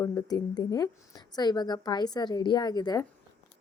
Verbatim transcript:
ಕೊಂಡು ತಿಂತೀನಿ. ಸೊ ಇವಾಗ ಪಾಯಸ ರೆಡಿ ಆಗಿದೆ.